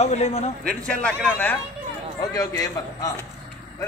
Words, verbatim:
రెండు సెల్లు అక్కడే ఉన్నాయా? ఓకే ఓకే ఏం పర్లేదు.